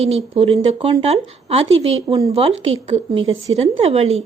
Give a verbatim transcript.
நீ புரிந்து கொண்டால் அதுவே உன் வாழ்க்கைக்கு மிக சிறந்த வழி.